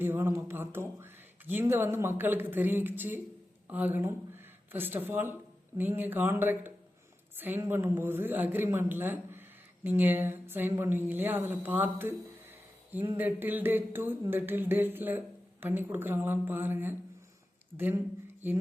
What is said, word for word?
தெளிவாக நம்ம பார்த்தோம். இந்த வந்து மக்களுக்கு தெரிவிச்சு ஆகணும். ஃபர்ஸ்ட் ஆஃப் ஆல் நீங்கள் கான்ட்ராக்ட் சைன் பண்ணும்போது அக்ரிமெண்ட்டில் நீங்கள் சைன் பண்ணுவீங்க இல்லையா, அதில் பார்த்து இந்த டில் டேட் டு இந்த டில் டேட்டில் பண்ணி கொடுக்குறாங்களான்னு பாருங்கள். தென்